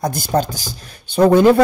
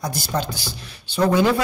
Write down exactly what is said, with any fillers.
at this parts. So whenever